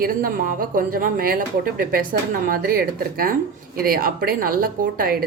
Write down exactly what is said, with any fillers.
இருந்த மாவை கொஞ்சமாக மேலே போட்டு இப்படி பெசறின மாதிரி எடுத்திருக்கேன். இதை அப்படியே நல்லா கோட் ஆகிடுச்சு.